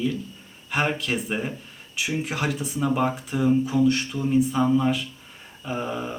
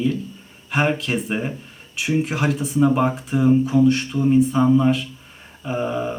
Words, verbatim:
değil, herkese. Çünkü haritasına baktığım, konuştuğum insanlar